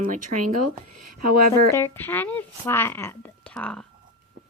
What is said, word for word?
like triangle. However, but they're kind of flat at the top.